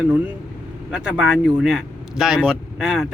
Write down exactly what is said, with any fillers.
สนุนรัฐบาลอยู่เนี่ยได้หมดนะ